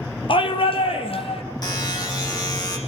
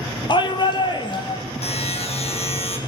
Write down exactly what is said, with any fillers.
Are you ready?